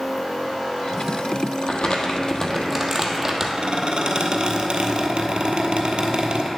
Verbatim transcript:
(no speech)